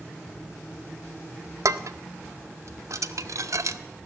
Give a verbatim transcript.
(no speech)